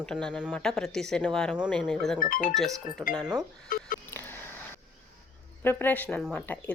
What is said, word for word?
చేసుకుంటున్నాను అనమాట. ప్రతి శనివారము నేను ఈ విధంగా పూజ చేసుకుంటున్నాను. ప్రిపరేషన్ అనమాట.